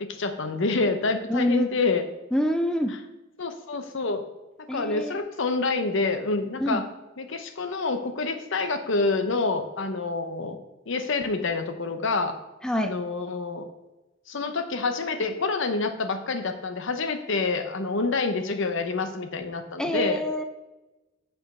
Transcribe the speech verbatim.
てきちゃったんで、だいぶ大変で、うん。そうそうそう。なんかね、それこそオンラインで、うん、なんうん。か、メキシコの国立大学の、あの、イーエスエル みたいなところが、あはい。の、その時初めてコロナになったばっかりだったんで、初めて、あの、オンラインで授業をやりますみたいになったので、ええ